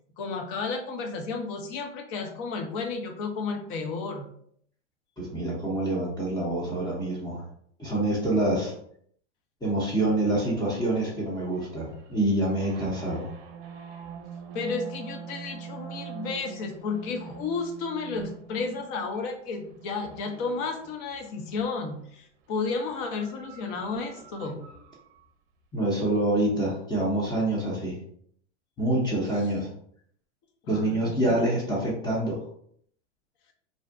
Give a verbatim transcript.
Como acaba la conversación, vos siempre quedas como el bueno y yo quedo como el peor. Pues mira cómo levantas la voz ahora mismo. Son estas las emociones, las situaciones que no me gustan y ya me he cansado. Pero es que yo te he dicho mil veces, ¿por qué justo me lo expresas ahora que ya, ya tomaste una decisión? Podíamos haber solucionado esto. No es solo ahorita, llevamos años así, muchos años. Los niños ya les está afectando.